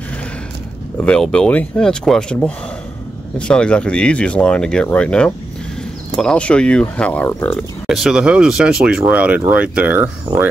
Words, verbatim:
Availability, eh, it's questionable. It's not exactly the easiest line to get right now, but I'll show you how I repaired it. Okay, so the hose essentially is routed right there, right